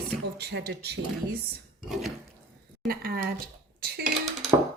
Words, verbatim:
of cheddar cheese. I'm going to add two